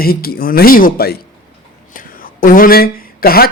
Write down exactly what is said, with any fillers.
नहीं नहीं हो पाई। उन्होंने कहा